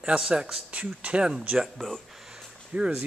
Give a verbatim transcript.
S X two ten jet boat. Here is